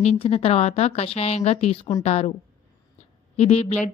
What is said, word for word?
మరిగించిన తర్వాత కషాయంగా తీసుకుంటారు. ఇది బ్లడ్